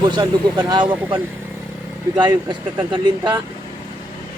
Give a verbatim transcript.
Busan dugo kan hawa ko kan bigayon kas kan kanlinta.